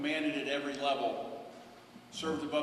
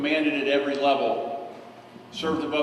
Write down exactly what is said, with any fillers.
Commanded at every level, served above